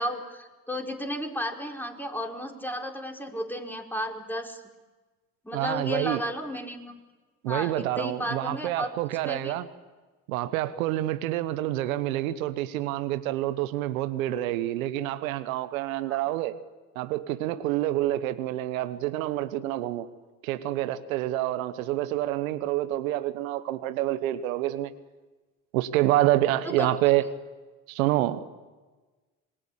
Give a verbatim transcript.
तो तो जितने भी पार्क हैं यहाँ के ऑलमोस्ट, ज्यादा तो वैसे होते नहीं है पार्क, दस मतलब हाँ ये वही, लगा लो मिनिमम। वही हाँ बता रहा इतने ही हूँ, पार्क वहां होंगे पे और आपको क्या उसमें रहेगा, भी। वहां पे आपको लिमिटेड मतलब जगह मिलेगी, छोटी सी मान के चल लो तो उसमें बहुत भीड़ रहेगी। लेकिन आप यहाँ गाँव के अंदर आओगे, यहाँ पे कितने खुले खुले खेत मिलेंगे, आप जितना मर्जी उतना घूमो, खेतों के रास्ते से जाओ आराम से, सुबह सुबह रनिंग करोगे तो भी आप इतना कंफर्टेबल फील करोगे इसमें। उसके बाद आप यहाँ तो यहाँ कभी। पे सुनो,